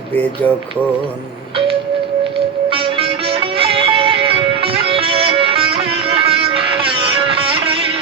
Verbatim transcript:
যখন